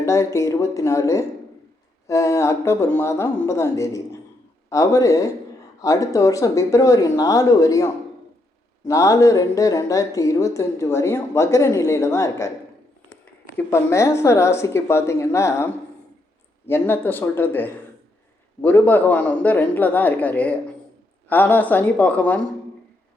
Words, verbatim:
ரெண்டாயிரத்தி இருபத்தி நாலு அக்டோபர் மாதம் ஒன்பதாம் தேதி. அவர் அடுத்த வருஷம் பிப்ரவரி நாலு வரையும் நாலு ரெண்டு ரெண்டாயிரத்தி இருபத்தஞ்சி வரையும் வக்ர நிலையில் தான் இருக்கார். இப்போ மேச ராசிக்கு பார்த்திங்கன்னா என்னத்தை சொல்கிறது, குரு பகவான் வந்து ரெண்டில் தான் இருக்கார். ஆனால் சனி பகவான்